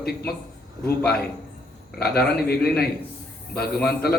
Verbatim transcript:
प्रतिकात्मक रूप आहे. राधाराणी वेगळी नाही, भगवंताला